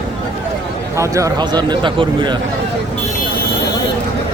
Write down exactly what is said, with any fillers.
হাজার হাজার নেতাকর্মীরা